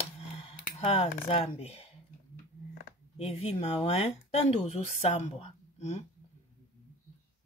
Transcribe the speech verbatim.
Ha Nzambe. Evi mawa, tando zo sambwa. Hmm?